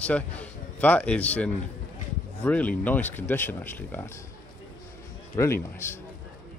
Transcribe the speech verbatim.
So that is in really nice condition, actually. That really nice.